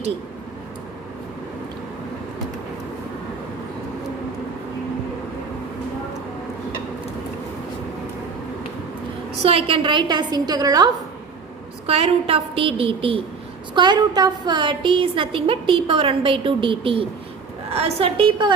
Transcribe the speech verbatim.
So I can write as integral of square root of t dt. Square root of uh, t is nothing but t power one by two dt. Uh, so t power